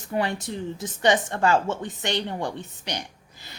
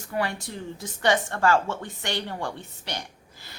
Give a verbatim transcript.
going to discuss about what we saved and what we spent.